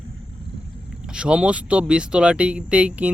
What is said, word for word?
সমস্ত বীজতলাটিতেই কিন্তু